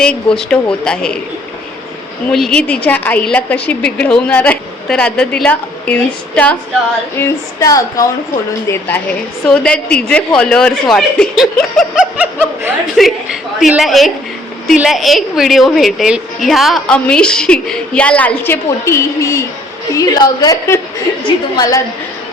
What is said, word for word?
एक गोष्ट होत आहे, मुलगी तिच्या आईला कशी बिघडवणार आहे, तर आता तिला इन्स्टा इन्स्टा अकाउंट खोलून देत आहे सो दॅट तिचे फॉलोअर्स वाढतील. तिला एक तिला एक व्हिडिओ भेटेल. ह्या अमिश या लालचे पोटी ही ही ब्लॉगर जी तुम्हाला